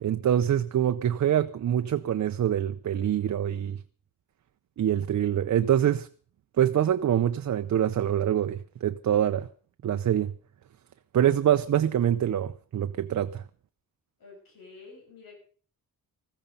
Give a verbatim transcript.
Entonces, como que juega mucho con eso del peligro y, y el thriller. Entonces, pues pasan como muchas aventuras a lo largo de, de toda la, la serie. Pero eso es bas- básicamente lo, lo que trata. Ok, mira,